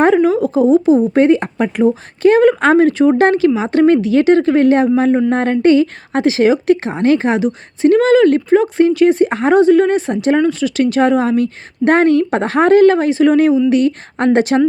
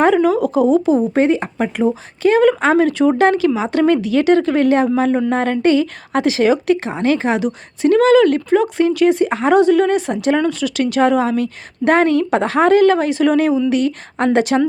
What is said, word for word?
కారును ఒక ఊపు ఊపేది. అప్పట్లో కేవలం ఆమెను చూడ్డానికి మాత్రమే థియేటర్కి వెళ్ళే అభిమానులు ఉన్నారంటే అతిశయోక్తి కానే కాదు. సినిమాలో లిప్ లాక్ సీన్ చేసి ఆ రోజుల్లోనే సంచలనం సృష్టించారు ఆమె. దాని పదహారేళ్ల వయసులోనే ఉంది అందచంద